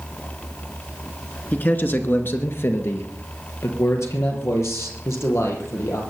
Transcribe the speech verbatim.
He catches a glimpse of infinity, but words cannot voice his delight for the opportunity.